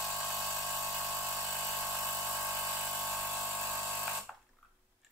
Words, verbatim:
(no speech)